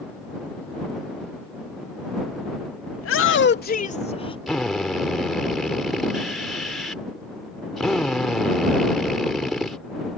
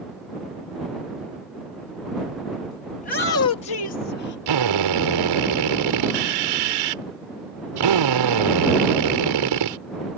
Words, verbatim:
Oh, jeez!